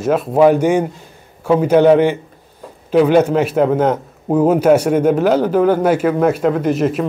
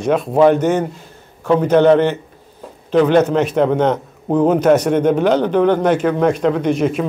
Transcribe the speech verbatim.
Valideyn komitələri dövlət məktəbinə uyğun təsir edə bilərlər. Dövlət məktəbi deyəcək ki,